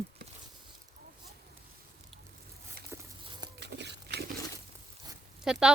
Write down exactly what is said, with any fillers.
สตอ